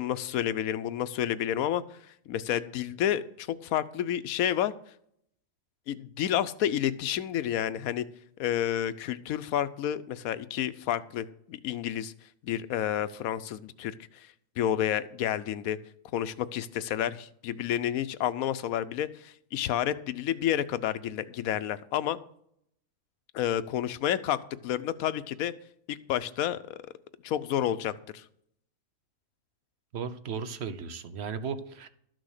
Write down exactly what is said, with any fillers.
nasıl söyleyebilirim, bunu nasıl söyleyebilirim ama mesela dilde çok farklı bir şey var. İ- Dil aslında iletişimdir yani hani e, kültür farklı mesela iki farklı bir İngiliz bir e, Fransız bir Türk bir odaya geldiğinde konuşmak isteseler birbirlerini hiç anlamasalar bile işaret diliyle bir yere kadar gile- giderler ama e, konuşmaya kalktıklarında tabii ki de ilk başta e, çok zor olacaktır. Doğru, doğru söylüyorsun. Yani bu